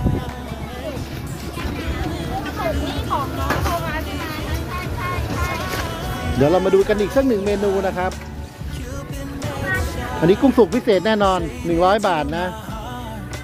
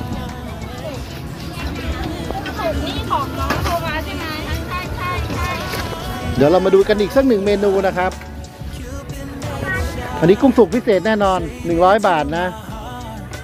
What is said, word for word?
นี่ของน้องโทรมาใช่ไหมใช่ใช่ใช่เดี๋ยวเรามาดูกันอีกสักหนึ่งเมนูนะครับอันนี้กุ้งสุกพิเศษแน่นอนหนึ่งร้อยบาทนะ